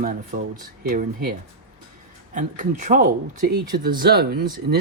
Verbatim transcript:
manifolds here and here. And control to each of the zones, in this